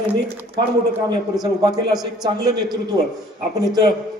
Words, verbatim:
यांनी फार मोठं काम या परिसरात उभा केलं. असं एक चांगलं नेतृत्व आपण इथं